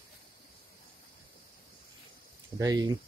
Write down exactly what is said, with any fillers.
Ở đây